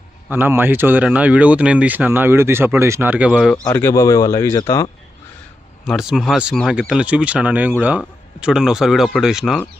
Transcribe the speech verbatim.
అన్న మహి చౌదరి అన్న. వీడియో కూడా నేను తీసిన అన్న, వీడియో తీసి అప్లోడ్ చేసిన ఆర్కే బాబాయ్ ఆర్కే బాబాయ్ వాళ్ళ ఈ జత నరసింహ సింహ గిత్తల్ని చూపించిన అన్న నేను కూడా. చూడండి ఒకసారి వీడియో అప్లోడ్ చేసిన.